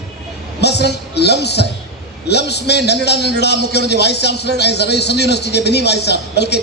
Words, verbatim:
मसलन लम्स है, लम्स में नंढड़ा नंढड़ा मूंखे हुनजे वाइस चांसलर ऐं ज़रूरी सिंध यूनिवर्सिटी जे ॿिन्ही वाइस बल्कि